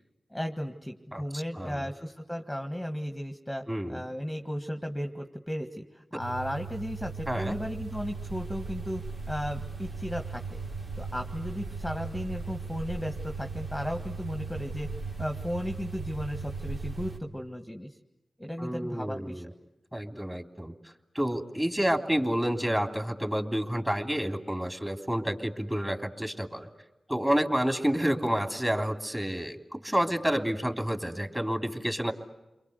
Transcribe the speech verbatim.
একদম ঠিক। ঘুমের আচ্ছা। আ সুস্থতার কারণেই আমি এই জিনিসটা হুম। আ মানে এই কৌশলটা বের করতে পেরেছি। আর আরেকটা জিনিস আছে, হ্যাঁ। পরিবারে কিন্তু অনেক ছোট কিন্তু আ পিচ্চিরা থাকে। তো আপনি যদি সারাদিন এরকম ফোনে ব্যস্ত থাকেন, তারাও কিন্তু মনে করে যে আ ফোনই কিন্তু জীবনের সবচেয়ে বেশি গুরুত্বপূর্ণ জিনিস। এটা কিন্তু এক ভাবার হুম, বিষয়। একদম, একদম। তো এই যে আপনি বললেন যে রাতে হয়তোবা দুই ঘন্টা আগে এরকম আসলে ফোনটাকে একটু দূরে রাখার চেষ্টা করেন। তো অনেক মানুষ কিন্তু এরকম আছে যারা হচ্ছে খুব সহজেই তারা বিভ্রান্ত হয়ে যায় যে একটা নোটিফিকেশন